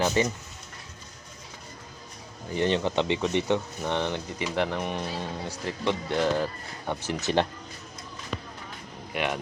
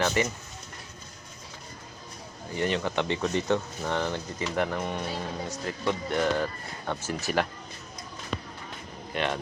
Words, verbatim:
natin. Yun yung katabi ko dito na nagtitinda ng street food at absent sila. Kaya